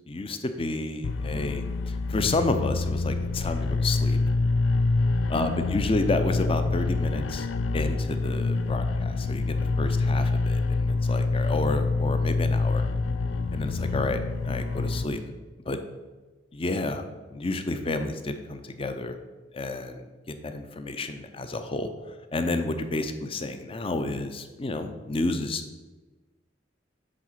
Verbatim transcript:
Used to be a for some of us, it was like, "It's time to go to sleep." Uh, but usually that was about thirty minutes into the broadcast, so you get the first half of it, and it's like or or or maybe an hour, and then it's like, "Alright, I go to sleep." But, yeah, usually families did come together and get that information as a whole, and then what you're basically saying now is, you know, news is